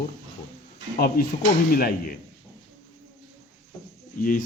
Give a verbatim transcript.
अब इसको भी मिलाइए, ये